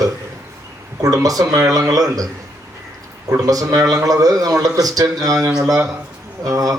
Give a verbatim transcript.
കുടുംബ സമ്മേളനങ്ങളുണ്ട്. കുടുംബ സമ്മേളനങ്ങൾ അത് നമ്മളുടെ ക്രിസ്ത്യൻ ഞങ്ങളുടെ